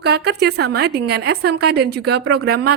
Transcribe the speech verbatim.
kerjasama dengan S M K dan juga program